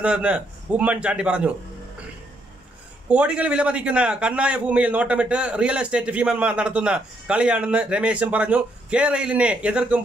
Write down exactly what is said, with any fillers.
ഉമ്മൻചാണ്ടി പറഞ്ഞു. കോടികൾ വിലമതിക്കുന്ന കണ്ണായ ഭൂമിയിൽ നോട്ടമിട്ട് റിയൽ എസ്റ്റേറ്റ് ഭീമന്മാർ നടത്തുന്ന കളിയാണെന്ന് രമേശൻ പറഞ്ഞു. കെ റെയിലിനെ എതിർക്കും